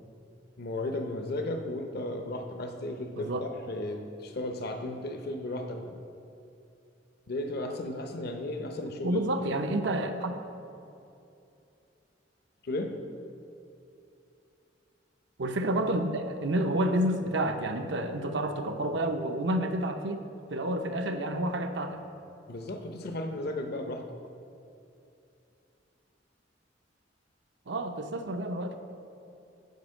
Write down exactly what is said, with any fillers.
مواعيدك بمزاجك، وانت براحتك، عايز تقفل بالظبط. تفتح إيه، تشتغل ساعتين تقفل براحتك بقى. دي تبقى احسن احسن يعني ايه، احسن من الشغل وبالظبط الروتيني. يعني انت تقول ايه؟ والفكره برضو ان ان هو البيزنس بتاعك، يعني انت انت تعرف تكبره بقى، و- ومهما تتعب فيه في الاول وفي الاخر يعني هو حاجه بتاعتك. بالظبط، وتصرف عليه بمزاجك بقى براحتك. اه تستثمر بقى من وقتك.